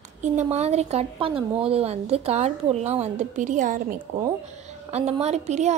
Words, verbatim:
இந்த மாதிரி கட் பண்ணும் போது வந்து கார்ட்போர்ட்லாம் வந்து பிரிய ஆரம்பிக்கும். அந்த மாதிரி பிரிய